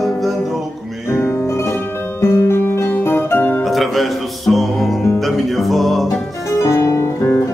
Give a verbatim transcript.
andou comigo através do som da minha voz.